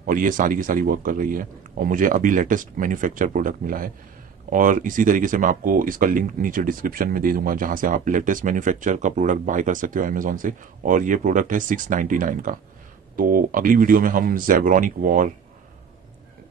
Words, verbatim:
और ये सारी की सारी वर्क कर रही है और मुझे अभी लेटेस्ट मैन्युफैक्चर प्रोडक्ट मिला है। और इसी तरीके से मैं आपको इसका लिंक नीचे डिस्क्रिप्शन में दे दूंगा जहां से आप लेटेस्ट मैन्युफैक्चर का प्रोडक्ट बाय कर सकते हो अमेजोन से। और ये प्रोडक्ट है सिक्स नाइन्टी नाइन का। तो अगली वीडियो में हम ज़ेब्रॉनिक वॉर